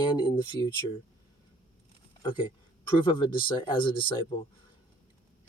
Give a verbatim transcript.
and in the future. Okay, proof of a as a disciple.